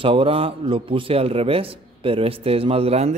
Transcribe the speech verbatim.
Ahora lo puse al revés, pero este es más grande.